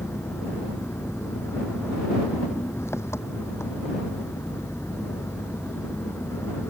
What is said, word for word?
(no speech)